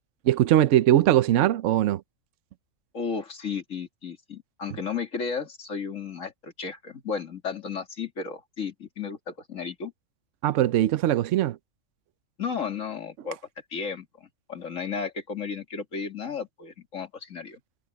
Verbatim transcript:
Y escúchame, ¿te, te gusta cocinar o no? Uf, sí, sí, sí, sí. Aunque no me creas, soy un maestro chef. ¿eh? Bueno, tanto no así, pero sí, sí, sí me gusta cocinar. ¿Y tú? Ah, pero ¿te dedicas a la cocina? No, no, por pasatiempo. Cuando no hay nada que comer y no quiero pedir nada, pues me pongo a cocinar yo.